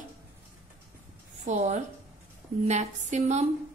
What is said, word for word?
for maximum